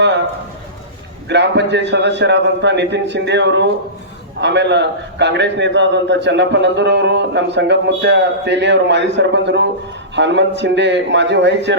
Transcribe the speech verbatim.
ಗ್ರಾಮ ಪಂಚಾಯತ್ ಸದಸ್ಯರಾದಂಥ ನಿತಿನ್ ಶಿಂದೆ ಅವರು, ಆಮೇಲೆ ಕಾಂಗ್ರೆಸ್ ನೇತ ಆದಂಥ ಚೆನ್ನಪ್ಪ ನಂದೂರ್ ಅವರು, ನಮ್ಮ ಸಂಗಪ್ಪ ಮುತ್ಯ ತೇಲಿ ಅವರು ಮಾಜಿ ಸರ್ಪಂಚರು, ಹನುಮಂತ್ ಶಿಂದೆ ಮಾಜಿ ವೈಸ್ ಚೇರ್